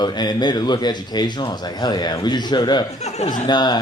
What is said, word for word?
And it made it look educational. I was like, hell yeah, we just showed up. It was not.